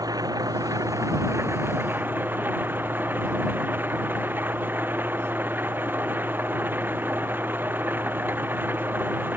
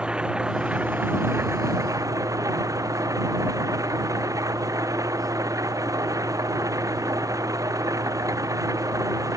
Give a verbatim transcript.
(no speech)